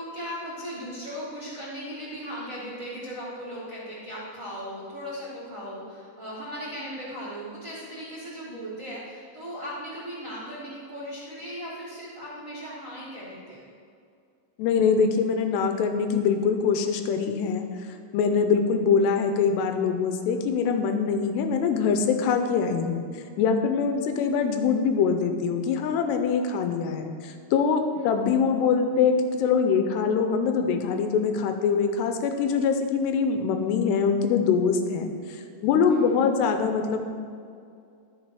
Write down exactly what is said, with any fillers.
तो क्या आप खुद से दूसरों को खुश करने के लिए भी हाँ कह देते हैं कि जब आपको लोग कहते हैं कि आप खाओ, थोड़ा-सा तो खाओ, अ, हमारे कहने पे खा लो, कुछ ऐसे तरीके से जब बोलते हैं, तो आपने कभी ना करने की कोशिश करी है या फिर सिर्फ़ आप हमेशा हाँ ही कह देते हैं? नहीं, नहीं देखिए मैंने ना करने की बिल्कुल कोशिश करी है। मैंने बिल्कुल बोला है कई बार लोगों से कि मेरा मन नहीं है, मैं ना घर से खा के आई हूँ। या फिर मैं उनसे कई बार झूठ भी बोल देती हूँ कि हाँ, हाँ मैंने ये खा लिया है। तो तब भी वो बोलते हैं कि चलो ये खा लो, हमने तो देखा नहीं तुम्हें खाते हुए। ख़ासकर कि जो जैसे कि मेरी मम्मी हैं, उनके जो दोस्त हैं, वो लोग बहुत ज़्यादा मतलब